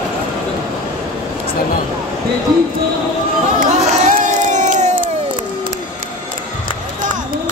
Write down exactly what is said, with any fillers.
Stand up.